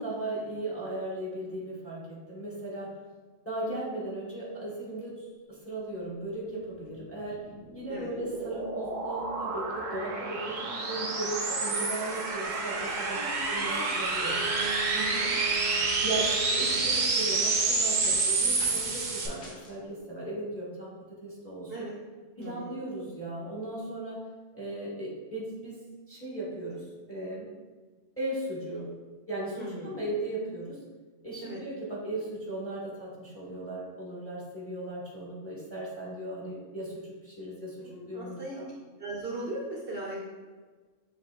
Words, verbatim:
daha iyi ayarlayabildiğimi fark ettim. Mesela daha gelmeden önce azilimde tut sıralıyorum. Börek yapabilirim. Eğer yine böyle sarıp buzdolabına beklet dolapta bekletip üzerine böyle sıkıntılar yapıyorum. Salatasını bunları yapıyorum. Hı hı. Yani içine mesela salata böyle patates kızartması herkes sever. Evet diyorum tam patates de olsun. Evet. Hı hı. Planlıyoruz ya. Ondan sonra, eee, e biz biz şey yapıyoruz, eee, ev sucuğu. Yani Hı sucuk hı. ama evde yapıyoruz. Eşim Evet. diyor ki bak ev sucuğu onlar da tatmış oluyorlar olurlar, seviyorlar çoğunlukla. İstersen diyor hani ya sucuk pişiririz ya sucuklu Aslında yumurta. ilginç. Ya, zor oluyor mu mesela ev